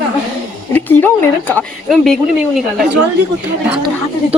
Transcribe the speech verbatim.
এটা কি রং রে? বেগুনি বেগুনি কালার। জল দিয়ে করতে হবে। তোর হাতে